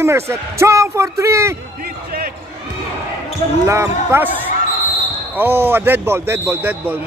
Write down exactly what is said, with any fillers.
Chong for three. Lampas. Oh, a dead ball, dead ball, dead ball.